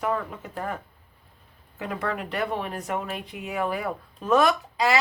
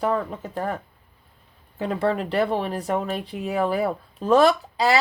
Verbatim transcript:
Darn, look at that. Gonna burn the devil in his own H E L L. Look at